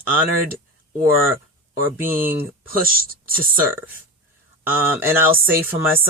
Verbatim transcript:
honored or or being pushed to serve. Um, and I'll say for myself,